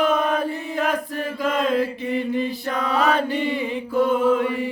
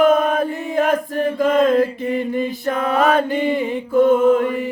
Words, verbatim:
असगर की निशानी कोई